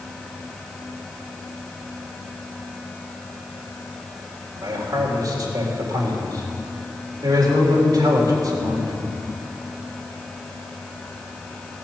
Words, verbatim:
I hardly suspect the pilots. There is little intelligence among them.